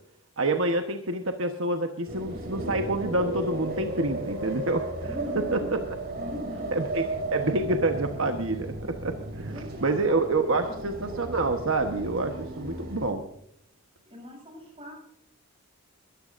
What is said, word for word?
Aí amanhã tem trinta pessoas aqui, se não, se não sair convidando todo mundo, tem trinta, entendeu? É bem, é bem grande a família. Mas eu, eu acho sensacional, sabe? Eu acho isso muito bom.